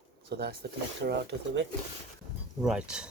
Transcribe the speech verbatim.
So that's the connector out of the way. Right,